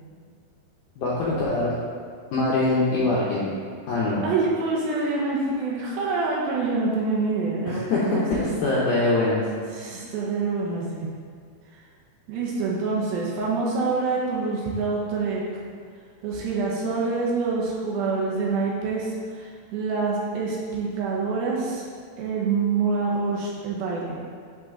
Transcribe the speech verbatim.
Bakırkaya Marin Ivali. Ano. Ay, yo puedo ser Adrián Martínez. Ay, pero yo no tenía ni idea. Bueno, entonces. Esta talla buena. Estaría bueno, sí. Listo, entonces, famosa obra de Toulouse-Lautrec. Los girasoles, los jugadores de naipes, las espigadoras, el Moulin Rouge, el baile.